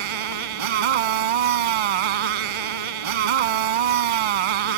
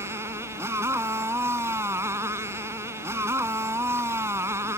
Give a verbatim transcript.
(no speech)